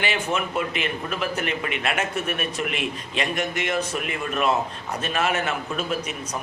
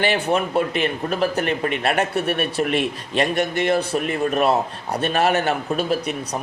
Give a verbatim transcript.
Phone போட்டு என் குடும்பத்தில் இப்படி நடக்குதுன்னு சொல்லி எங்கெங்கேயோ சொல்லி விடுறோம். அதனால நம் குடும்பத்தின்